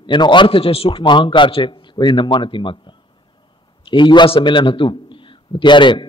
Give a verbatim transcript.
એનો અર્થ છે સૂક્ષ્મ અહંકાર છે, કોઈને નમવા નથી માંગતા. એ યુવા સંમેલન હતું ત્યારે